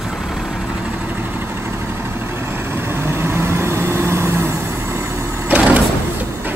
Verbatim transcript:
(no speech)